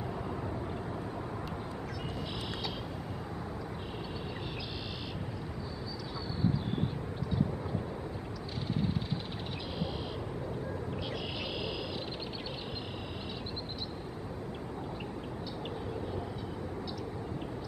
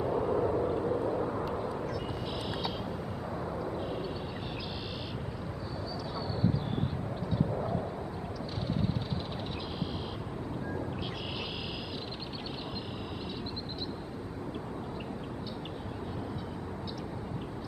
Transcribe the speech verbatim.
(no speech)